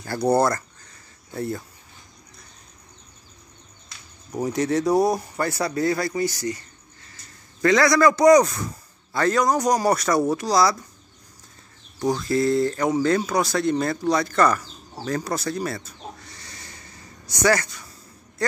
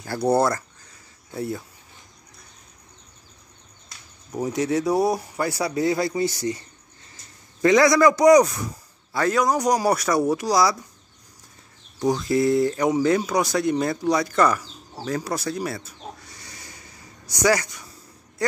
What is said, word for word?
agora. Aí, ó. Bom entendedor vai saber, vai conhecer. Beleza, meu povo? Aí eu não vou mostrar o outro lado, porque é o mesmo procedimento do lado de cá. O mesmo procedimento. Certo?